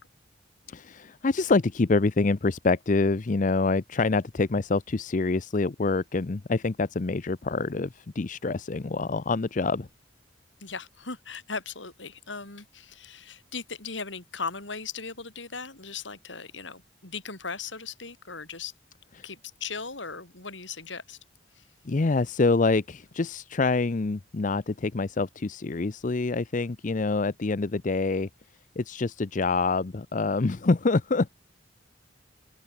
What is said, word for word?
I just like to keep everything in perspective, you know, I try not to take myself too seriously at work, and I think that's a major part of de-stressing while on the job. Yeah, absolutely. Um, do you th- do you have any common ways to be able to do that? Just like to, you know, decompress, so to speak, or just keep chill, or what do you suggest? Yeah, so, like, just trying not to take myself too seriously, I think, you know, at the end of the day, it's just a job, um